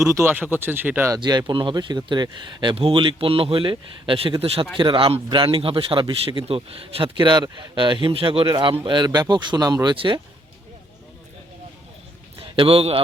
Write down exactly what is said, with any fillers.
দ্রুত আশা করছেন সেটা জিআই পণ্য হবে, সেক্ষেত্রে ভৌগোলিক পণ্য হলে সেক্ষেত্রে সাতক্ষীরার আম ব্র্যান্ডিং হবে সারা বিশ্বে। কিন্তু সাতক্ষীরার হিমসাগরের আমের ব্যাপক সুনাম রয়েছে এবং